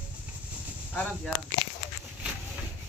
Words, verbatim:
આરામથી આરામ